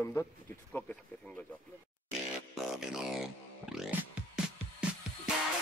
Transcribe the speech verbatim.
좀 더 두껍게 삭게 된 거죠.